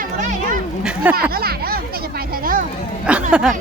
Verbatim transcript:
ได้เด้อหลานเด้อหลานเด้อจะไปเถอะเด้อ